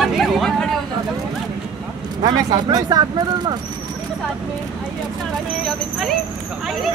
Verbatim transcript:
Ma'am एक साथ में साथ में दो ना साथ में आइए। अरे आइए।